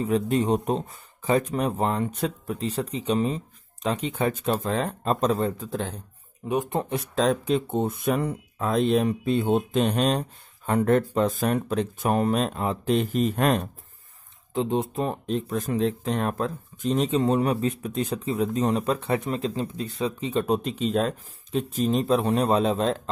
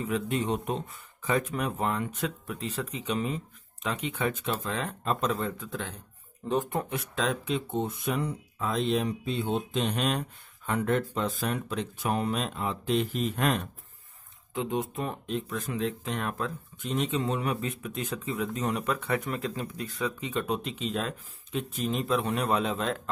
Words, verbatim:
वृद्धि हो तो खर्च में वांछित प्रतिशत की कमी, ताकि खर्च का व्यय अपरिवर्तित रहे। दोस्तों, इस टाइप के क्वेश्चन आई एम पी होते हैं, हंड्रेड परसेंट परीक्षाओं में आते ही हैं। तो दोस्तों, एक प्रश्न देखते हैं यहाँ पर, चीनी के मूल्य में बीस प्रतिशत की वृद्धि होने पर खर्च में कितने प्रतिशत की कटौती की जाए कि चीनी पर होने वाला व्यय